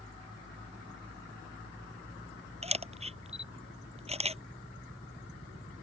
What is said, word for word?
(no speech)